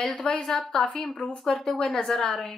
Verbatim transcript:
Health wise आप काफी improve करते हुए नजर आ रहे हैं।